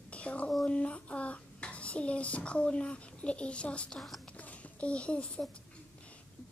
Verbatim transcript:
Corona, Cecilia Corona, Louisa Stark i huset